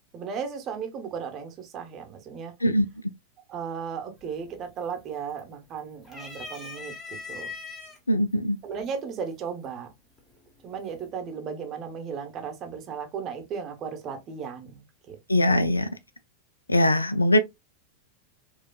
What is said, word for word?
Sebenarnya si suamiku bukan orang yang susah ya, maksudnya, Mhm mhm. eee, oke kita telat ya makan, eee, berapa menit gitu. Mhm mhm. Sebenarnya itu bisa dicoba, cuman ya itu tadi loh bagaimana menghilangkan rasa bersalahku, nah itu yang aku harus latihan, Iya gitu. iya iya. Ya mungkin